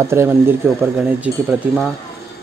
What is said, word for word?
छात्र मंदिर के ऊपर गणेश जी की प्रतिमा